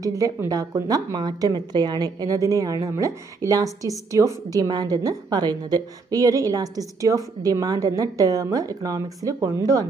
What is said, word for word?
ഡിമാൻഡിൽ ഉണ്ടാക്കുന്ന മാറ്റം എത്രയാണ് എന്നതിനെയാണ് നമ്മൾ ഇലാസ്റ്റിസിറ്റി ഓഫ് ഡിമാൻഡ് എന്ന് പറയുന്നത്. ഈ ഒരു ഇലാസ്റ്റിസിറ്റി ഓഫ് ഡിമാൻഡ് എന്ന ടേം ഇക്കണോമിക്സിൽ കൊണ്ടുവന്ന